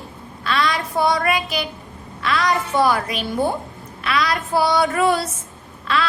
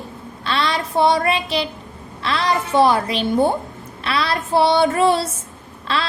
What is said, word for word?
R for racket, R for rainbow, R for rose,